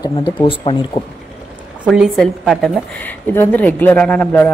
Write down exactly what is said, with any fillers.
வந்து போஸ்ட் பண்ணியிருக்கோம். Fully self பேட்டர்னில் இது வந்து ரெகுலரான நம்மளோட